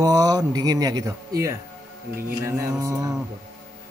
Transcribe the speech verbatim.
Oh, dingin ya gitu? Iya, pendinginannya oh. Harus diatur.